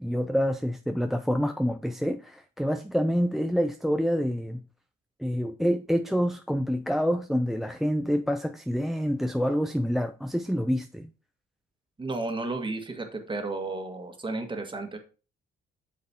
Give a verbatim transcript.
y otras este, plataformas como P C, que básicamente es la historia de eh, he- hechos complicados donde la gente pasa accidentes o algo similar. No sé si lo viste. No, no lo vi, fíjate, pero suena interesante.